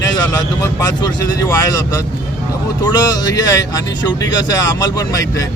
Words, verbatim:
नाही झाला तर मग पाच वर्ष त्याची वाया जातात. त्यामुळे थोडं हे आहे. आणि शेवटी कसं आहे आम्हाला पण माहिती आहे